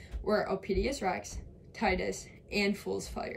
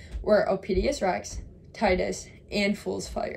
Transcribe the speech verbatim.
were Opidius Rex, Titus, and Fool's Fire.